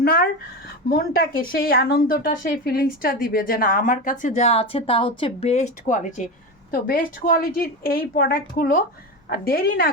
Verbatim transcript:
আপনার মনটাকে সেই আনন্দটা সেই ফিলিংসটা দিবে যে না আমার কাছে যা আছে তা হচ্ছে বেস্ট কোয়ালিটি। তো বেস্ট কোয়ালিটির এই প্রোডাক্টগুলো দেরি না